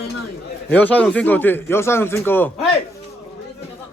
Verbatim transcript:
有啥用整个的？有啥用整个？